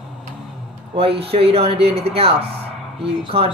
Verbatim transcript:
Why are you sure you don't want to do anything else? You can't